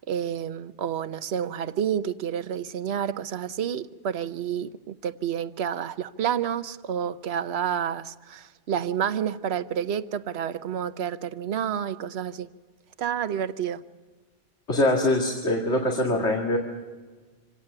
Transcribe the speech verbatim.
em, o no sé, un jardín que quieres rediseñar, cosas así, por ahí te piden que hagas los planos o que hagas las imágenes para el proyecto para ver cómo va a quedar terminado y cosas así. Está divertido. O sea, haces, eh, te toca hacer los renders.